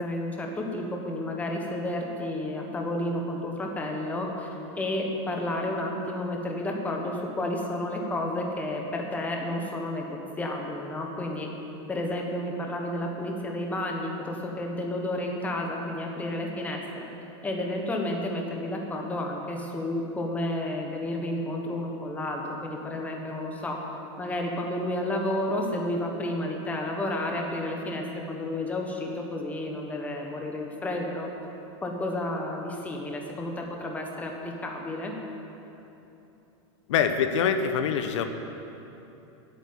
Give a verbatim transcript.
di un certo tipo, quindi magari sederti a tavolino con tuo fratello e parlare un attimo, mettervi d'accordo su quali sono le cose che per te non sono negoziabili, no, quindi per esempio mi parlavi della pulizia dei bagni piuttosto che dell'odore in casa, quindi aprire le finestre ed eventualmente mettervi d'accordo anche su come venirvi incontro uno con l'altro, quindi per esempio, non lo so, magari quando lui è al lavoro, se lui va prima di te a lavorare, aprire le finestre quando lui è già uscito, così non deve morire di freddo, qualcosa di simile, secondo te potrebbe essere applicabile? Beh, effettivamente in famiglia ci siamo